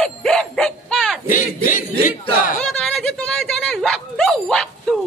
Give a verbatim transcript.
ধিক ধিক ধিক্কার।